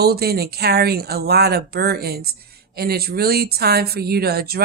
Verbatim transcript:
holding and carrying a lot of burdens, and it's really time for you to address